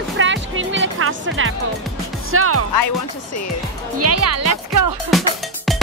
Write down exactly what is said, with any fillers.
Fresh cream with a custard apple. So I want to see it. Yeah, yeah, let's go.